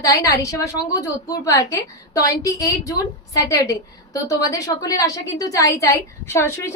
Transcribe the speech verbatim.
তাই নারী সেবা সংঘ যোধপুর পার্কে টোয়েন্টি এইট জুন স্যাটারডে। তো তোমাদের সকলের আশা কিন্তু চাই চাই সরাসরি